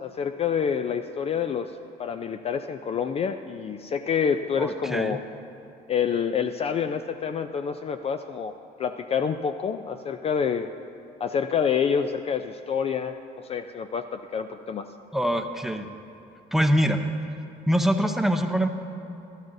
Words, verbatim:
acerca de la historia de los paramilitares en Colombia y sé que tú eres okay. como el, el sabio en este tema, entonces no sé si me puedas como platicar un poco acerca de, acerca de ellos, acerca de su historia, no sé, si me puedas platicar un poquito más. Ok, pues mira, nosotros tenemos un problema